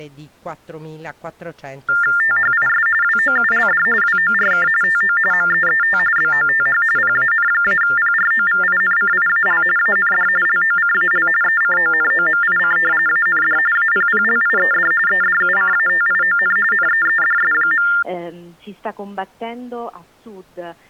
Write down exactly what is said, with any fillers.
di quattromilaquattrocentosessanta. Ci sono però voci diverse su quando partirà l'operazione. Perché? Difficile al momento ipotizzare quali saranno le tempistiche dell'attacco eh, finale a Mosul, perché molto eh, dipenderà eh, fondamentalmente da due fattori. Eh, si sta combattendo a sud